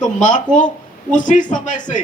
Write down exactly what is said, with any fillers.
तो माँ को उसी समय से